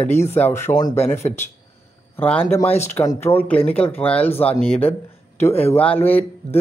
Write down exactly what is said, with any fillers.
Studies have shown benefit. Randomized controlled clinical trials are needed to evaluate this